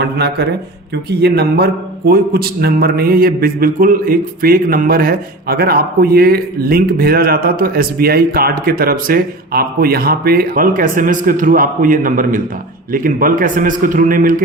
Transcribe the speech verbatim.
ना करें, क्योंकि ये नंबर कोई कुछ नंबर नहीं है, ये बिल्कुल एक फेक नंबर है। अगर आपको ये लिंक भेजा जाता तो एस बी आई कार्ड के तरफ से आपको यहाँ पे बल्क एसएमएस के थ्रू आपको ये नंबर मिलता, लेकिन बल्क एसएमएस के थ्रू नहीं मिल